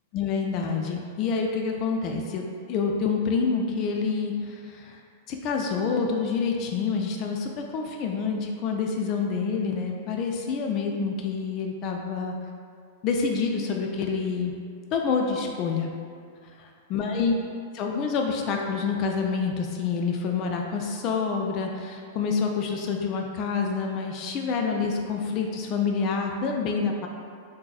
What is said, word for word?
É verdade. E aí o que que acontece, eu eu tenho um primo que ele se casou tudo direitinho, a gente estava super confiante com a decisão dele, né, parecia mesmo que ele estava decidido sobre o que ele tomou de escolha. Mas alguns obstáculos no casamento, assim, ele foi morar com a sogra, começou a construção de uma casa, mas tiveram ali os conflitos familiar também da